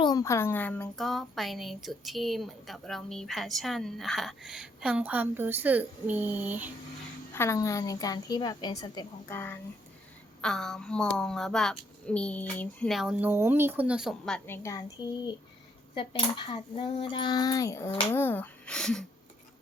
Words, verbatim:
รวมพลังงานมันก็ไปในจุดที่เหมือนกับเรามี passion นะคะทางความรู้สึกมีพลังงานในการที่แบบเป็นสเต็ปของการอ่ามองแล้วแบบมีแนวโน้มมีคุณสมบัติในการที่จะเป็นพาร์ทเนอร์ได้เออ